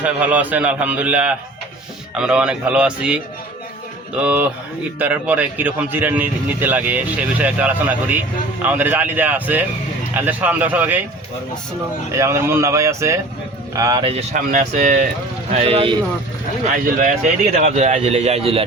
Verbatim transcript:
ভালো আছেন? আলহামদুলিল্লাহ আমরা অনেক ভালো আছি। তো ইফতারের পরে কীরকম জিরানি নিতে লাগে সে বিষয়ে একটু আলোচনা করি। আমাদের যে আলিদা আছে, আলিদা সালাম দাও সবাইকে। এই যে আমাদের মুন্না ভাই আছে, আর এই যে সামনে আছে এই আইজুল ভাই আছে। এইদিকে দেখা যায় আইজুল, এই যে আইজুল আর